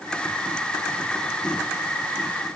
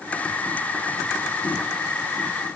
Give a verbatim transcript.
(no speech)